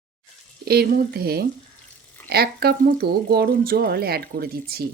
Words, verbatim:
এর মধ্যে এক কাপ মতো গরম জল অ্যাড করে দিচ্ছি।